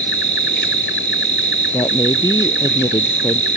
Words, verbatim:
That may be, admitted Fred